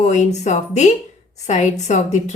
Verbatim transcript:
points of the sides of the